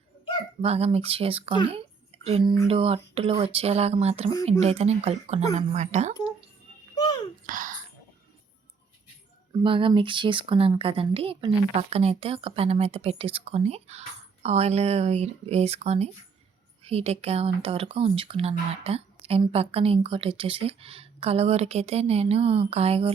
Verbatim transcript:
బాగా మిక్స్ చేసుకొని రెండు అట్టులు వచ్చేలాగా మాత్రమే పిండి అయితే నేను కలుపుకున్నాను అనమాట. బాగా మిక్స్ చేసుకున్నాను కదండి. ఇప్పుడు నేను పక్కనైతే ఒక పెనం అయితే పెట్టించుకొని ఆయిల్ వేసుకొని హీట్ ఎక్కేంత వరకు ఉంచుకున్నాను అనమాట. అండ్ పక్కన ఇంకోటి వచ్చేసి కలగూరకైతే నేను కాయగూర